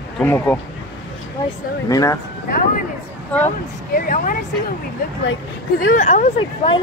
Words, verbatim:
Tomoko. Why so Mina? That one is that one's scary. I want to see what we look like. Because I was like flying.